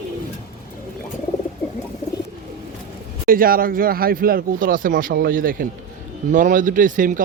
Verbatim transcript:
এই যে আর এক জোড়া হাই ফ্লায়ার কবুতর আছে মাশাআল্লাহ, যে দেখেন নরমালি দুটোই সেম